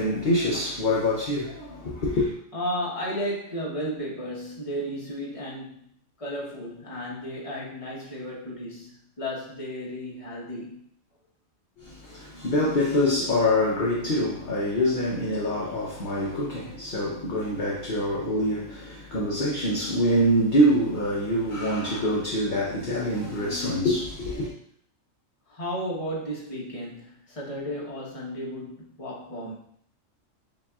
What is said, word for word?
And dishes, what about you? Uh, I like uh, bell peppers. They're sweet and colorful, and they add nice flavor to this. Plus, they're healthy. Bell peppers are great too. I use them in a lot of my cooking. So, going back to our earlier conversations, when do uh, you want to go to that Italian restaurants? How about this weekend? Saturday or Sunday would work for me.